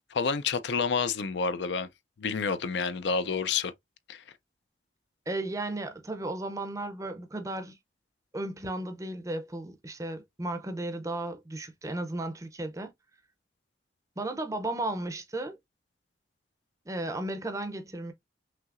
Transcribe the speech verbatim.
falan hiç hatırlamazdım bu arada ben. Bilmiyordum yani daha doğrusu. E, yani tabii o zamanlar böyle, bu kadar ön planda değildi Apple. İşte marka değeri daha düşüktü en azından Türkiye'de. Bana da babam almıştı. E, Amerika'dan getirmiş.